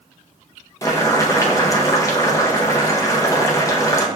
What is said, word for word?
(no speech)